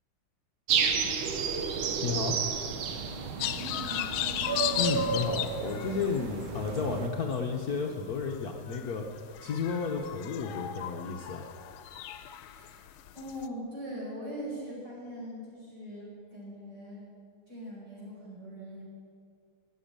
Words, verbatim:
你好。嗯，你好。我最近啊、呃在网上看到了一些很多人养那个奇奇怪怪的宠物，我觉得很有意思啊。哦，对，我也是发现，就是感觉这两年有很多人养。